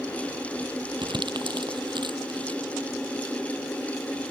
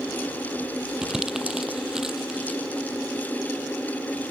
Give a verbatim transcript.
(no speech)